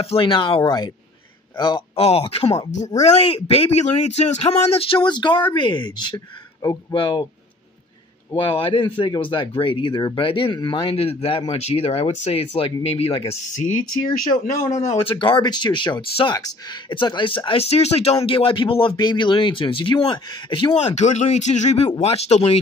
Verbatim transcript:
definitely not alright. Uh, oh, come on. Really? Baby Looney Tunes? Come on, that show was garbage! Oh, well, well, I didn't think it was that great either, but I didn't mind it that much either. I would say it's like maybe like a C tier show. No, no, no, it's a garbage tier show. It sucks. It's like I, I seriously don't get why people love Baby Looney Tunes. If you want, if you want a good Looney Tunes reboot, watch the Looney